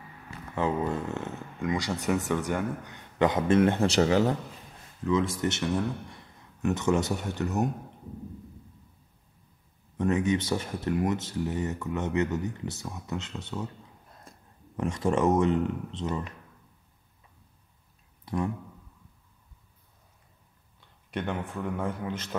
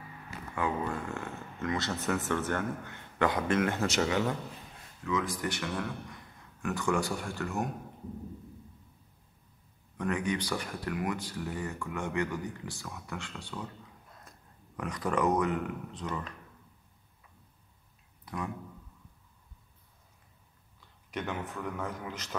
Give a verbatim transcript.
او الموشن سنسورز يعني. لو حابين ان احنا نشغلها الوول ستيشن هنا ندخل على صفحة الهوم ونجيب صفحة المودز اللي هي كلها بيضة دي لسه محطناش فيها صور، ونختار اول زرار. تمام كده المفروض النايت مود اشتغل.